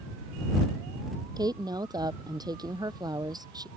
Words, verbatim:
Kate knelt up, and taking her flowers, she